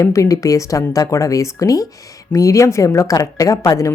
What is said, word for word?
పిండి పేస్ట్ అంతా కూడా వేసుకుని మీడియం ఫ్లేమ్లో కరెక్ట్గా పది నిమిషాలు